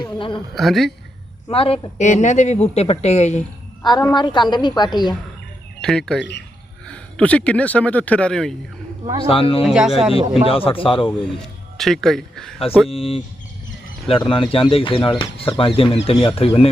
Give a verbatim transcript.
ਉਹਨਾਂ ਨੂੰ ਹਾਂਜੀ ਮਾਰੇ ਇਹਨਾਂ ਦੇ ਵੀ ਬੂਟੇ ਪੱਟੇ ਗਏ ਜੀ ਆਰੋ ਮਾਰੀ ਕੰਧ ਵੀ ਪਾਟੀ ਆ ਠੀਕ ਹੈ ਜੀ ਤੁਸੀਂ ਕਿੰਨੇ ਸਮੇਂ ਤੋਂ ਇੱਥੇ ਰਹਿ ਰਹੇ ਹੋ ਜੀ ਸਾਨੂੰ ਪੰਜਾਹ ਸੱਠ ਸਾਲ ਹੋ ਗਏ ਜੀ ਠੀਕ ਹੈ ਜੀ ਅਸੀਂ ਲੜਨਾ ਨਹੀਂ ਚਾਹੁੰਦੇ ਕਿਸੇ ਨਾਲ ਸਰਪੰਚ ਦੇ ਮਿੰਤੇ ਵੀ ਹੱਥ ਵੀ ਬੰਨੇ